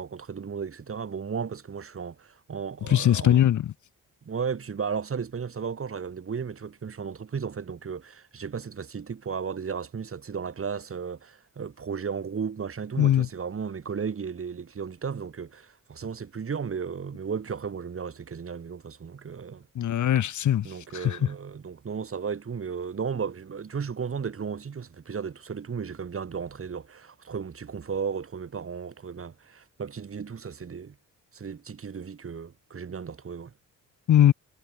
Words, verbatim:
rencontré d'autres mondes, et cetera. Bon, moins parce que moi je suis en, en, En plus, c'est en- espagnol. Ouais, et puis bah alors ça, l'espagnol, ça va encore, j'arrive à me débrouiller, mais tu vois, puis même je suis en entreprise en fait, donc euh, j'ai pas cette facilité que pour avoir des Erasmus, ça, tu sais, dans la classe, euh, euh, projet en groupe, machin et tout. Moi, tu vois, Hmm. c'est vraiment mes collègues et les, les clients du taf, donc euh, forcément c'est plus dur, mais, euh, mais ouais, puis après, moi j'aime bien rester quasiment à la maison de toute façon, donc, euh, Ouais, je sais. donc, euh, donc non, non, ça va et tout, mais euh, non, bah, puis, bah, tu vois, je suis content d'être loin aussi, tu vois, ça fait plaisir d'être tout seul et tout, mais j'ai quand même bien hâte de rentrer, de retrouver mon petit confort, retrouver mes parents, retrouver ma, ma petite vie et tout, ça, c'est des, c'est des petits kiffs de vie que, que j'ai bien hâte de retrouver, ouais. Hmm.